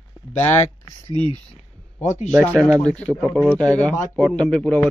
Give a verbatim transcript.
back sleeves बहुत ही back side में आप देख सकते हो प्रॉपर वर्क आएगा, बॉटम पे पूरा वर्क